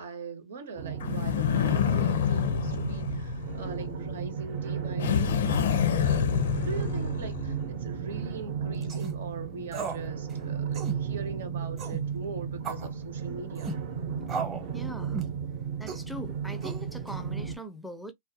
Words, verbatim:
I wonder like why the value seems to be uh, like rising day by day. Do you think like it's really increasing or we are just uh, like hearing about it more because of social media? Yeah, that's true. I think it's a combination of both.